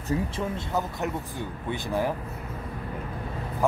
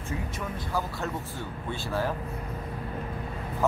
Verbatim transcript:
등촌 샤브 칼국수 보이시나요?